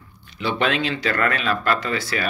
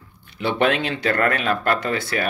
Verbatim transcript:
Lo pueden enterrar en la pata de ese árbol.